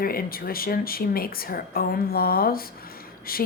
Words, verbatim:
Her intuition, she makes her own laws. She